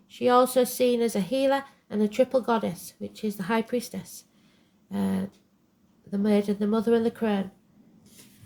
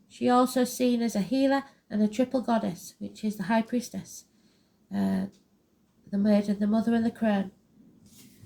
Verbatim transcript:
She also is seen as a healer and a triple goddess, which is the High Priestess, uh, the Maid and the Mother and the Crone.